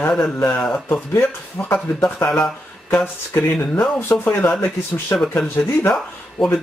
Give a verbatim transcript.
هذا التطبيق فقط بالضغط على كاست سكرين النو وسوف يظهر لك اسم الشبكة الجديدة،